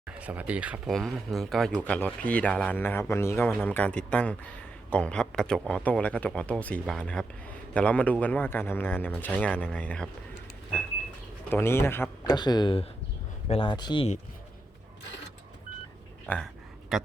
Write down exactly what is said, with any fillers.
สวัสดีครับผมนี่ก็อยู่กับรถพี่ดารันนะครับวันนี้ก็มาทำการติดตั้งกล่องพับกระจกออโต้และกระจกออโต้สี่บานนะครับแต่เรามาดูกันว่าการทำงานเนี่ยมันใช้งานยังไงนะครับตัวนี้นะครับก็คือเวลาที่